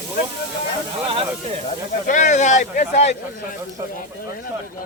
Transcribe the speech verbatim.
સાહેબ એ સાહેબ